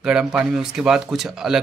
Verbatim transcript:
गर्म पानी में, उसके बाद कुछ अलग